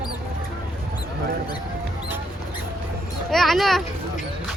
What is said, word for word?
ए आना